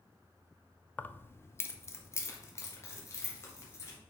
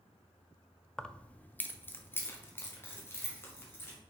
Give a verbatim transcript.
(no speech)